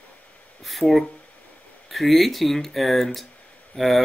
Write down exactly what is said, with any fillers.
for creating and uh,